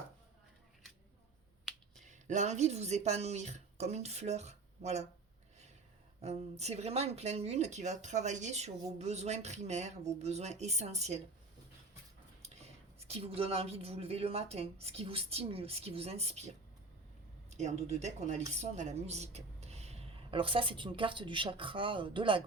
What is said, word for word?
L'envie de vous épanouir, comme une fleur, voilà. Euh, c'est vraiment une pleine lune qui va travailler sur vos besoins primaires, vos besoins essentiels. Ce qui vous donne envie de vous lever le matin, ce qui vous stimule, ce qui vous inspire. Et en dos de deck, on a les sons, on a la musique. Alors ça, c'est une carte du chakra de la